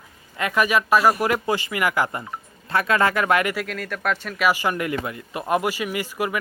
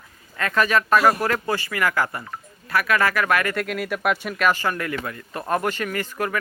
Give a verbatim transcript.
এক হাজার টাকা করে পশমিনা কাতান। ঢাকা ঢাকার বাইরে থেকে নিতে পারছেন ক্যাশ অন ডেলিভারি। তো অবশ্যই মিস করবেন